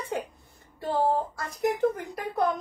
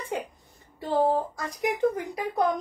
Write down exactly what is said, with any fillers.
আছে। তো আজকে একটু উইন্টার কম